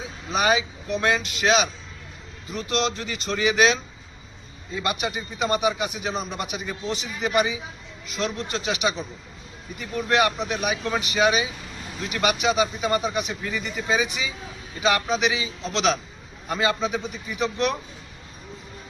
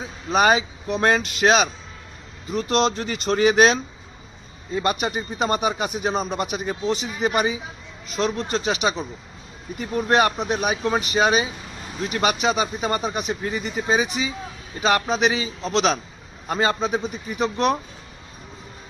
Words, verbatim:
Like, comment, share দ্রুত যদি ছড়িয়ে দেন, এই বাচ্চাটির পিতামাতার কাছে যেন আমরা বাচ্চাটিকে পৌঁছে দিতে পারি, সর্বোচ্চ চেষ্টা করব। ইতিপূর্বে আপনাদের লাইক, কমেন্ট, শেয়ারে দুইটি বাচ্চা তার পিতামাতার কাছে ফিরিয়ে দিতে পেরেছি। এটা আপনাদেরই অবদান। আমি আপনাদের প্রতি কৃতজ্ঞ।